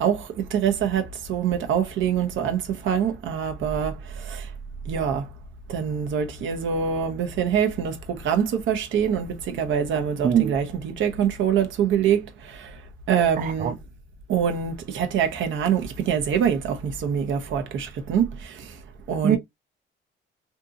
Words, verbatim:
auch Interesse hat, so mit Auflegen und so anzufangen. Aber ja, dann sollte ich ihr so ein bisschen helfen, das Programm zu verstehen. Und witzigerweise haben wir uns auch mhm. den gleichen D J-Controller zugelegt. Ähm, ja. Und ich hatte ja keine Ahnung, ich bin ja selber jetzt auch nicht so mega fortgeschritten. Und mhm.